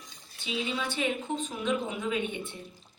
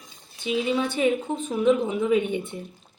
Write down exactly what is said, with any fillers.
চিংড়ি মাছের খুব সুন্দর গন্ধ বেরিয়েছে।